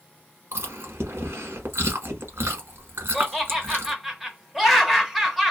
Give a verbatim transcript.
(no speech)